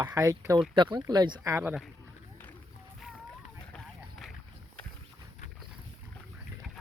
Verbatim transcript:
hay câu tật nó lên xa đó nè